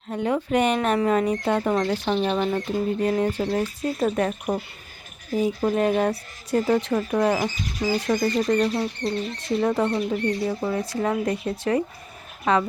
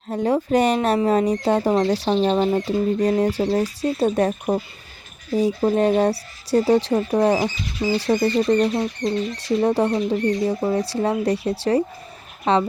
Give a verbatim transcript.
Hello friend, আমি অনিতা তোমাদের সঙ্গে আবার নতুন ভিডিও নিয়ে চলে এসেছি। তো দেখো, এই কুলের গাছে তো ছোটো মানে ছোটো ছোটো যখন কুল ছিল তখন তো ভিডিও করেছিলাম, দেখেছই। আবার